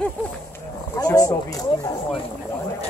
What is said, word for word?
It should still be three point one.